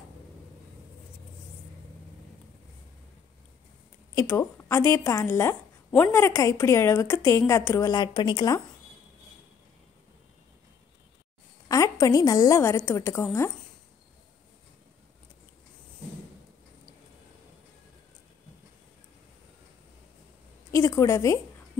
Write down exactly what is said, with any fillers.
இப்போது அதே பேனில் ஒன்றரை கைப்பிடி அளவுக்கு தேங்காய் துருவல் ஆட் பண்ணிக்கலாம். ஆட் பண்ணி நல்லா வறுத்து விட்டுக்கோங்க. இது கூடவே